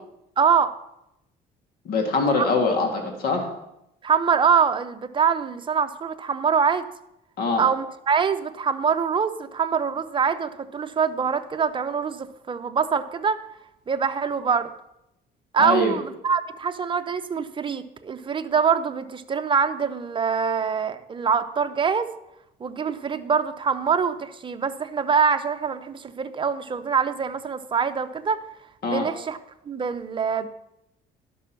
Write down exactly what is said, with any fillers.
اه. بيتحمر الاول اعتقد، صح؟ تحمر اه البتاع لسان عصفور بتحمره عادي. او اه. مش عايز بتحمره رز، بتحمر الرز عادي وتحط له شويه بهارات كده وتعمله رز في في بصل كده، بيبقى حلو برضه. او ايوه. بتاع بيتحشى نوع تاني اسمه الفريك. الفريك ده برضه بتشتريه من عند ال- العطار جاهز، وتجيب الفريك برضه تحمره وتحشيه. بس احنا بقى عشان احنا ما بنحبش الفريك قوي، مش واخدين عليه زي مثلا الصعايده وكده، اه. بنحشي بال